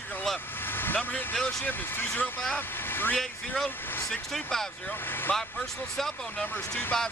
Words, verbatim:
You're going to love it. Number here at the dealership is two zero five, three eight zero, six two five zero. My personal cell phone number is two five